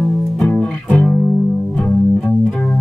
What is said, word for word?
(no speech)